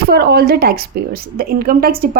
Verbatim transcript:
for all the taxpayers. The income tax department